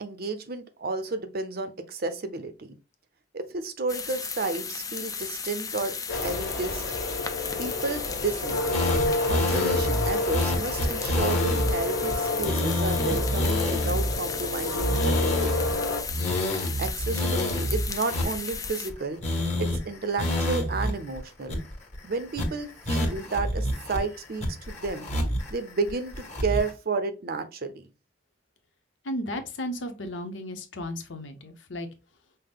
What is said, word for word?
Engagement also depends on accessibility. If historical sites feel distant or elitist, people dismiss. Conservation efforts must ensure these heritage spaces are welcomed without compromising accessibility. Accessibility is not only physical, it's intellectual and emotional. When people feel that a site speaks to them, they begin to care for it naturally. And that sense of belonging is transformative. Like